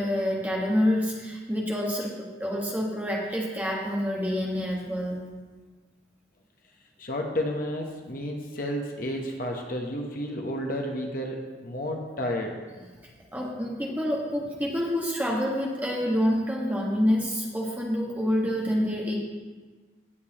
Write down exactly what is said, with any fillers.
uh, cannabinoids, which also also proactive cap on your D N A as well. Short terminus means cells age faster. You feel older, weaker, more tired. Uh, people who people who struggle with uh, long-term loneliness often look older than they